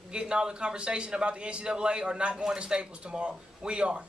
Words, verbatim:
getting all the conversation about the N C double A are not going to Staples tomorrow. We are.